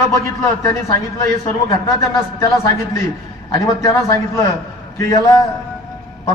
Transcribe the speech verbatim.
बघितलं, त्यांनी सांगितलं, हे सर्व घटना त्यांना त्याला सांगितली आणि मग त्यांना सांगितलं की याला